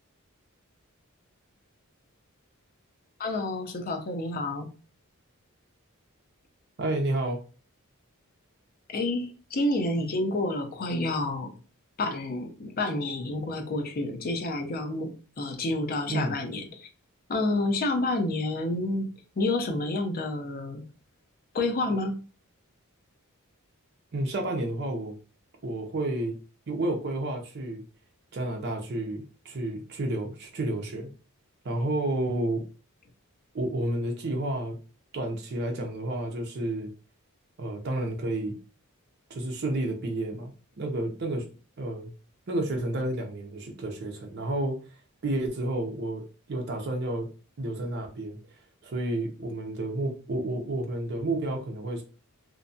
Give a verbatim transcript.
Hello，史考特，你好。嗨，你好。诶，今年已经过了，快要半半年，已经快过去了，接下来就要目呃进入到下半嗯，年。嗯、下半年你有什么样的规划吗？嗯，下半年的话我，我会有我有规划去加拿大去去去留去留学，然后我我们的计划短期来讲的话，就是呃，当然可以就是顺利的毕业嘛。那个那个呃那个学程大概是两年的学的学程，然后毕业之后，我有打算要留在那边，所以我们的目我我我们的目标可能会。